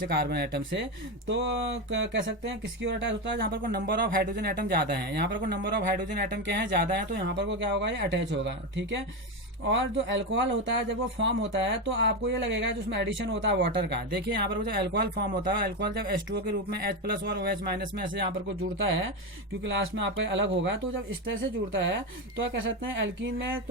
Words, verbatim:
Carbon atom से। तो कह सकते हैं किसकी ओर अटैच होता है, जहाँ पर को नंबर ऑफ हाइड्रोजन एटम ज्यादा है। यहाँ पर को नंबर ऑफ हाइड्रोजन एटम क्या है, ज्यादा है, तो यहाँ पर को क्या होगा, ये अटैच होगा। ठीक है। और जो अल्कोहल होता है जब वो फॉर्म होता है तो आपको ये लगेगा जो उसमें एडिशन होता है वाटर का। देखिए यहाँ पर जो अल्कोहल फॉर्म होता है, अल्कोहल जब एच टू ओ के रूप में H प्लस और OH माइनस में ऐसे यहाँ पर को जुड़ता है, क्योंकि लास्ट में आपका अलग होगा, तो जब इस तरह से जुड़ता है तो क्या कह सकते हैं एल्कीन में